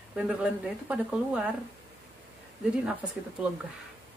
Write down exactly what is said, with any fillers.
lendir-lendirnya itu pada keluar, jadi nafas kita tuh lega.